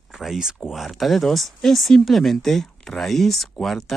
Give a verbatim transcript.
Raíz cuarta de dos es simplemente raíz cuarta